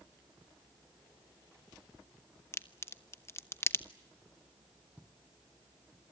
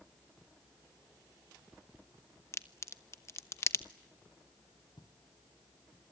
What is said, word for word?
(no speech)